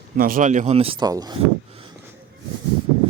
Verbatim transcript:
На жаль, його не стало.